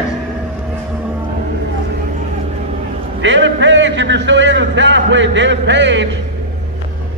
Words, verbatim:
David Page, if you're still here to the pathway, David Page.